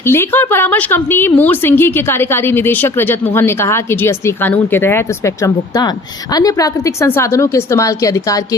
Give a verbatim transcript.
लेखा और परामर्श कंपनी मोर सिंघी के कार्यकारी निदेशक रजत मोहन ने कहा कि जीएसटी कानून के तहत स्पेक्ट्रम भुगतान अन्य प्राकृतिक संसाधनों के इस्तेमाल के अधिकार के